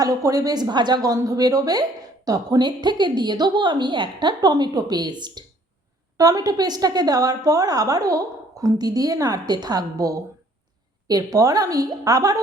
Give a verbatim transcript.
ভালো করে বেশ ভাজা গন্ধ বেরোবে, তখন এর থেকে দিয়ে দেবো আমি একটা টমেটো পেস্ট। টমেটো পেস্টটাকে দেওয়ার পর আবারও খুন্তি দিয়ে নাড়তে থাকবো। এরপর আমি আবারও